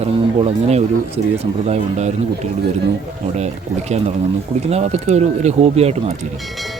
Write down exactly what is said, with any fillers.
ഇറങ്ങുമ്പോൾ അങ്ങനെ ഒരു ചെറിയ സമ്പ്രദായം ഉണ്ടായിരുന്നു. കുട്ടികൾ വരുന്നു, അവിടെ കുളിക്കാൻ ഇറങ്ങുന്നു. കുളിക്കുന്ന അതൊക്കെ ഒരു ഒരു ഹോബിയായിട്ട് മാറ്റിയിരിക്കും.